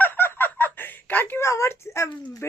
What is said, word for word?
কাকিমা আমার